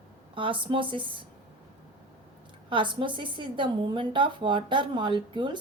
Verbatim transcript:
Osmosis. Osmosis is the movement of water molecules